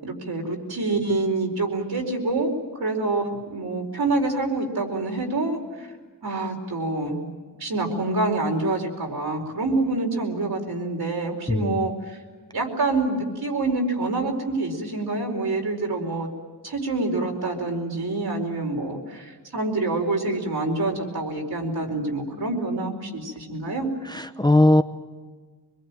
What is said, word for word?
이렇게 루틴이 쪼금 깨지고 그래서 뭐 편하게 살고 있다고는 해도 아 또 혹시나 건강이 안 좋아질까 봐 그런 부분은 참 우려가 되는데 혹시 뭐 약간 느끼고 있는 변화 같은 게 있으신가요? 뭐 예를 들어 뭐 체중이 늘었다든지 아니면 뭐 사람들이 얼굴색이 좀 안 좋아졌다고 얘기한다든지 뭐 그런 변화 혹시 있으신가요? 어